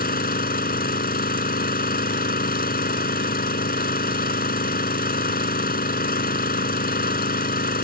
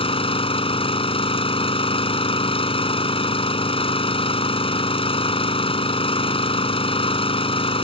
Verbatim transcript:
(no speech)